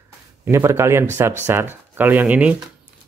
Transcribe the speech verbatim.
Ini perkalian besar-besar. Kalau yang ini